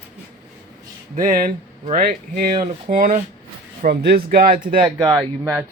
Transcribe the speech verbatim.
Then right here on the corner, from this guy to that guy, you match